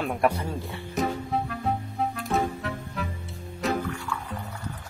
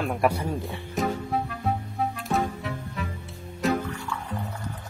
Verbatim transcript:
Tangkap dia.